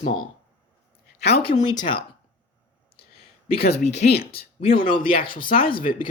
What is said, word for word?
small. How can we tell? Because we can't. We don't know the actual size of it because